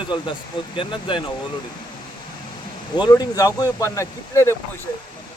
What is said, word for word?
चलता स्मूथ केन्नाच जायना ओव्हरलोडिंग ओव्हरलोडिंग जावंकूय उपकारना कितले रे पयशे